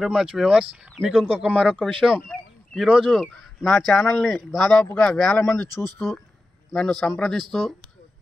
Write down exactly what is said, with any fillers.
Very much viewers. మీకు ఇంకొక మరొక విషయం, ఈరోజు నా ఛానల్ని దాదాపుగా వేల మంది చూస్తూ నన్ను సంప్రదిస్తూ